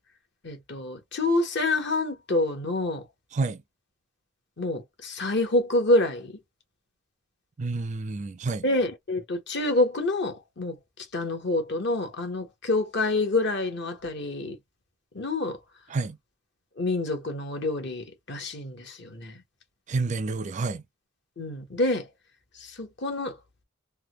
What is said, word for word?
えっと、朝鮮半島のはい。もう最北ぐらい。うーん、はい。で、えっと、中国のもう北の方とのあの境界ぐらいのあたりのはい。民族のお料理らしいんですよね。変弁料理、はい。うん。で、そこの